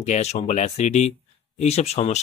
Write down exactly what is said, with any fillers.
gas, অম্বল, acidity এইসব সমস্যা